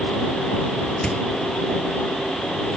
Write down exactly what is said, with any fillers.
(no speech)